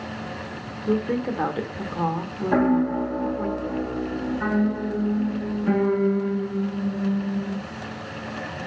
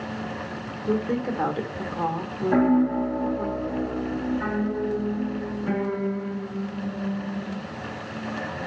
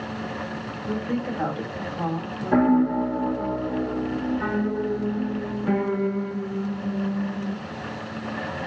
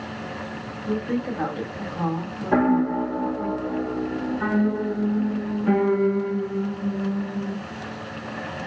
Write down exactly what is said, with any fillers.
We'll think about it, Papa. We'll...